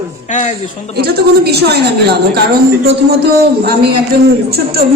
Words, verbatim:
এটা তো কোনো বিষয় না মিলানো, কারণ প্রথমত আমি একজন ছোট্ট